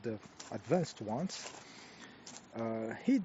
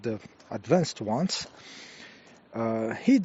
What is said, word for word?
the advanced ones. Uh, he